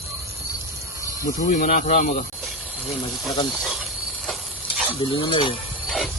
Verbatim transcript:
Mutuwi mana khara maga. Ini masih akan dulunya lagi.